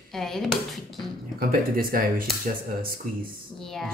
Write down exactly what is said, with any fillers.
Uh, a little bit tricky. Yeah, compared to this guy, which is just a squeeze. Yeah.